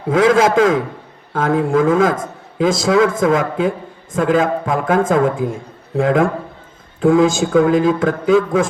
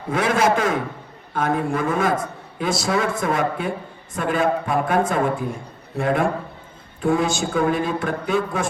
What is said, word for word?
वेळ जातोय आणि म्हणूनच हे शेवटचं वाक्य सगळ्या पालकांच्या वतीने, मॅडम तुम्ही शिकवलेली प्रत्येक गोष्ट